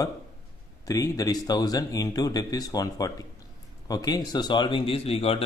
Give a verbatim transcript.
three, that is one thousand into dep is one forty. Okay, so solving this we got the